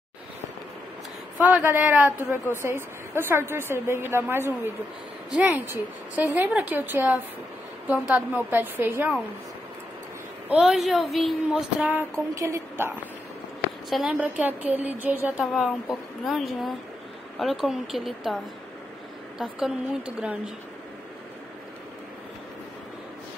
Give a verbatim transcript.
Fala galera, tudo bem com vocês? Eu sou o Arthur, seja bem-vindo a mais um vídeo. Gente, vocês lembram que eu tinha plantado meu pé de feijão? Hoje eu vim mostrar como que ele tá. Você lembra que aquele dia já tava um pouco grande, né? Olha como que ele tá. Tá ficando muito grande.